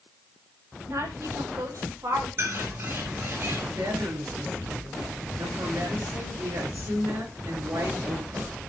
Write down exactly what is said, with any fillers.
Not if you don't go too far with it. Bedrooms, the for medicine, we got cement and white and